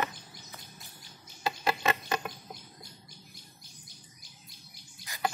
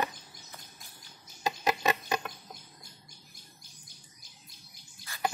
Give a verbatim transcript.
(no speech)